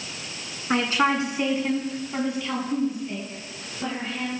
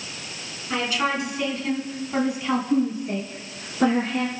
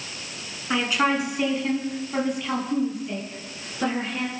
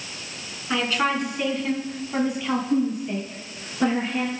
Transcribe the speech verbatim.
I have tried to save him for Miss Calhoun's sake, but her hand